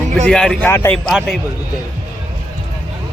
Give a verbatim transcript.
બધી આ આ ટાઈપ આ ટાઈપ જ